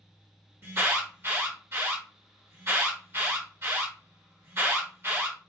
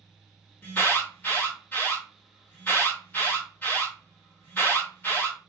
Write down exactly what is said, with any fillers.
(no speech)